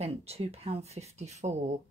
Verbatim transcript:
spent two pounds fifty-four.